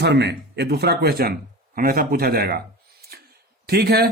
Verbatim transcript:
में, ये दूसरा क्वेश्चन हमेशा पूछा जाएगा। ठीक है।